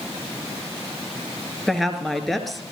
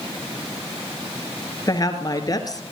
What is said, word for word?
I have my depths